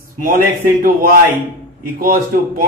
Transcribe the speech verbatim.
small x into y equals to zero point